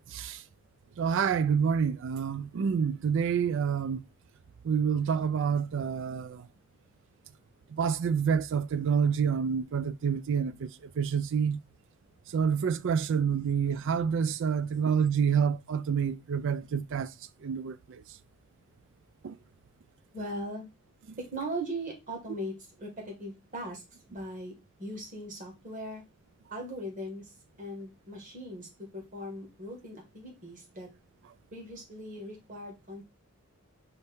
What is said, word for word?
So hi, good morning. Um, today um, we will talk about uh, the positive effects of technology on productivity and effic- efficiency. So the first question would be, how does uh, technology help automate repetitive tasks in the workplace? Well, technology automates repetitive tasks by using software, algorithms, and machines to perform routine activities that previously required con-